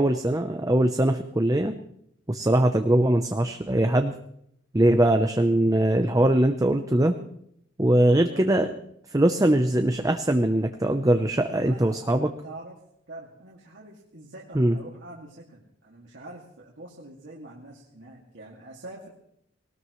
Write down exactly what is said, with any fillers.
أول سنة أول سنة في الكلية، والصراحة تجربة ما انصحهاش لأي حد. ليه بقى؟ علشان الحوار اللي أنت قلته ده، وغير كده فلوسها مش زي- مش أحسن من إنك تأجر شقة أنت انا وأصحابك. تعرف تعرف انا مش عارف ازاي أ- مم. اروح اعمل سكن. انا مش عارف اتواصل ازاي مع الناس هناك، يعني اسافر